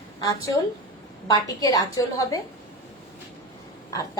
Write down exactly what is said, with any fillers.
আঁচল বাটিকের আঁচল হবে, আর